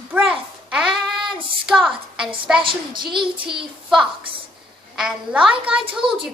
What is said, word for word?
Brett and Scott, and especially G T Fox. And like I told you